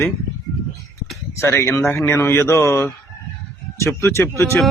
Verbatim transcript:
సరే ఇందాక నేను ఏదో చెప్తూ చెప్తూ చెప్తూ